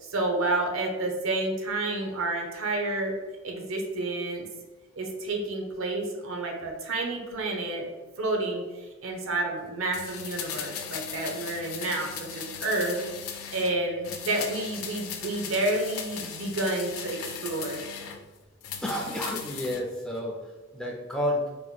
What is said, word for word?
So while at the same time our entire existence is taking place on like a tiny planet floating inside of a massive universe like that we're in now, such as Earth, and that we we, we barely begun to explore. Yes, so that God